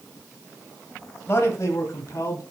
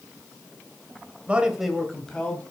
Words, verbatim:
But if they were compelled